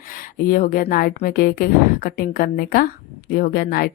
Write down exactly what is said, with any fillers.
ये हो गया नाइट में केक कटिंग करने का, ये हो गया नाइट